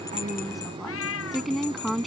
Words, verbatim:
Thickening contrast